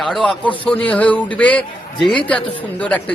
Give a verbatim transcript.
আরো আকর্ষণীয় হয়ে উঠবে, যেহেতু এত সুন্দর একটা